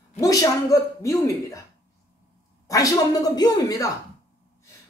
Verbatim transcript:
무시하는 것 미움입니다. 관심 없는 것 미움입니다.